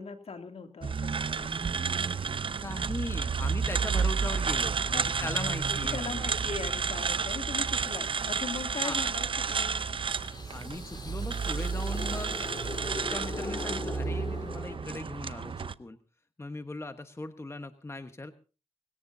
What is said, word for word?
चालू नव्हतं असं म्हणायचं. नाही, आम्ही त्याच्या भरवशावर गेलो. त्याला माहिती आहे. त्याला माहिती आहे आणि चालायचं आणि तुम्ही चुकलात. असं मग काय हां. झालं चुकल्यावर? आम्ही चुकलो मग पुढे जाऊन मग त्या मित्राने सांगितलं, "अरे, मी तुम्हाला इकडे घेऊन आलो चुकून." मग मी बोललो, "आता सोड तुला नक नाही विचारत.